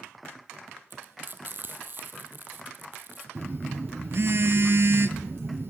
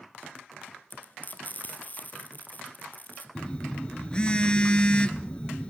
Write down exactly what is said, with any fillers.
(no speech)